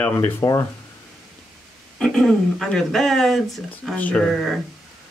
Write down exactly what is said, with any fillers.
Have them before? Under the beds, under... Sure.